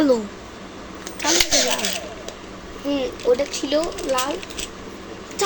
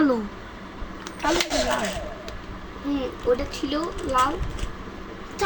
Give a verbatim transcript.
কালো কালো লাল হুম ওটা ছিল লাল